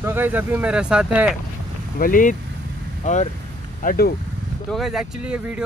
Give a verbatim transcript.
तो गाइस अभी मेरे साथ है वलीद और अड्डू। तो गाइस एक्चुअली ये वीडियो